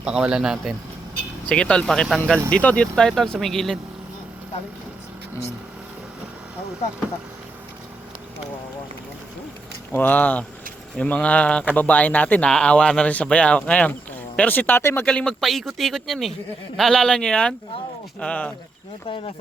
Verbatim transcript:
Pakawalan natin. Sige tol, pakitanggal. Dito, dito tayo tol, sa may gilid. Mm. Wow. Yung mga kababae natin, naaawa na rin sa bayawak ngayon. Pero si tatay magaling magpaikot-ikot niyan eh. Naalala niyo yan? Oo. Uh,